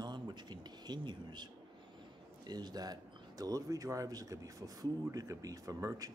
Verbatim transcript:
on, which continues, is that delivery drivers, it could be for food, it could be for merchandise,